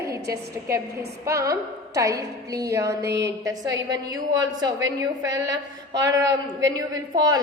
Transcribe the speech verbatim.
he just kept his palm tightly on it. So even you also, when you fell or um, when you will fall,